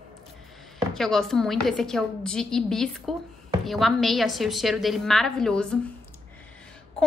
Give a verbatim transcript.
que eu gosto muito. Esse aqui é o de hibisco. Eu amei, achei o cheiro dele maravilhoso.